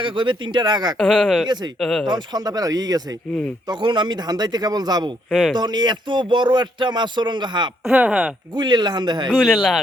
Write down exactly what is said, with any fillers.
কইবে তিনটা রাগ ঠিক আছে তখন সন্ধ্যা বেলা হয়ে গেছে তখন আমি ধান দাইতে কেবল যাবো তখন এত বড় একটা মাছরঙ্গা হাপ গুইলের লাহান দেখায় গুইলের লাহান